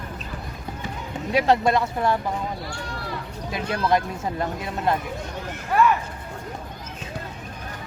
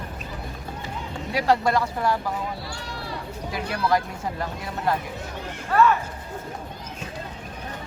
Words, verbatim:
Hindi, pag malakas pala baka ano. Third game mo kahit minsan lang, hindi naman lagi.